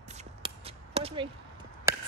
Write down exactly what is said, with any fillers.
Four, three.